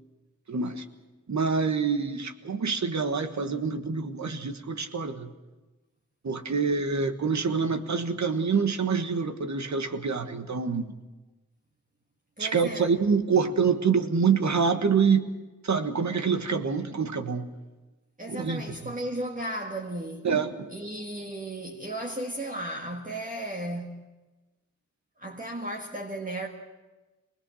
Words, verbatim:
tudo mais. Mas como chegar lá e fazer com que o público goste disso é outra história, né? Porque quando chegou na metade do caminho não tinha mais livro para poder os caras copiarem. Então, os caras saíram cortando tudo muito rápido e, sabe, como é que aquilo fica bom? Não tem como ficar bom. Exatamente, ficou meio jogado ali. É. E eu achei, sei lá, até, até a morte da Daenerys